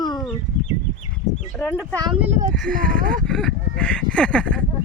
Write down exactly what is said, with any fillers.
రెండు ఫ్యామిలీలు వచ్చినాము.